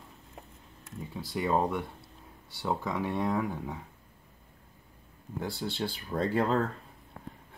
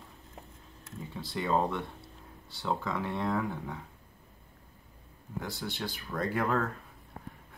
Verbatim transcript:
You can see all the silk on the end, and the, this is just regular